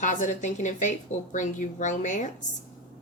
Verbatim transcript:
Positive thinking and faith will bring you romance.